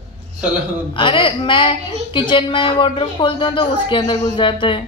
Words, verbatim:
अरे मैं किचन में वार्डरोब खोलती हूँ तो उसके अंदर घुस जाता है।